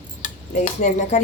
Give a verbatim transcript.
Lei, né, minha carinha.